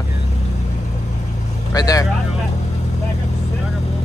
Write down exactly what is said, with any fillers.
Right there.